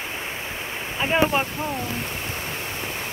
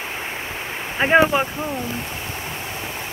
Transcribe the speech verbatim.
I gotta walk home.